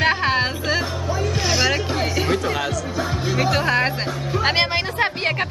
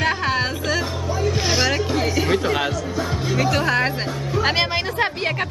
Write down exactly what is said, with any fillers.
Rasa. Agora aqui. Muito rasa. Muito rasa. A minha mãe não sabia que a